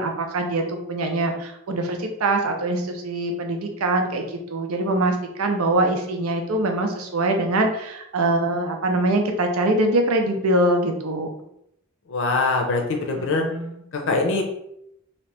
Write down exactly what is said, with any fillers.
apakah dia tuh punyanya universitas atau institusi pendidikan kayak gitu. Jadi memastikan bahwa isinya itu memang sesuai dengan, eee, apa namanya, yang kita cari dan dia kredibel gitu. Wah, berarti bener-bener Kakak ini